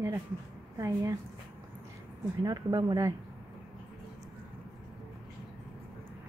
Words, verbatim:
Đây đặt tay nha. Mình phải nốt cái bông vào đây.